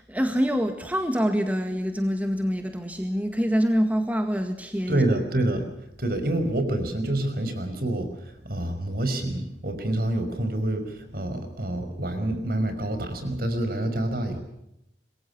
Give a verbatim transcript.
呃，很有创造力的一个这么这么这么一个东西，你可以在上面画画或者是贴对的，对的，对的，因为我本身就是很喜欢做呃模型，我平常有空就会呃呃玩买买高达什么，但是来到加拿大以后